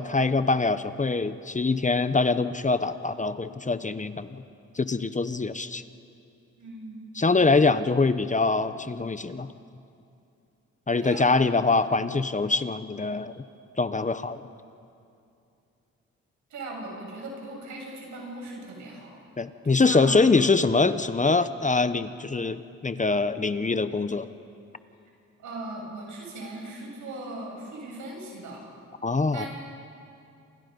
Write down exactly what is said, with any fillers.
开一个半个小时会，其实一天大家都不需要打打招呼，也不需要见面干嘛，就自己做自己的事情，嗯相对来讲就会比较轻松一些吧。而且在家里的话，环境熟悉嘛，你的状态会好。对啊，我我觉得不用开车去办公室特别好。对，你是什，所以你是什么什么啊、呃领，就是那个领域的工作？呃，我之前是做数据分析的，但哦，